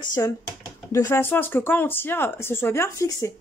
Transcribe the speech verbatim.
de façon à ce que quand on tire, ce soit bien fixé.